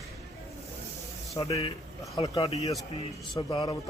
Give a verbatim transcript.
ਸਾਡੇ ਹਲਕਾ D S P ਸਰਦਾਰ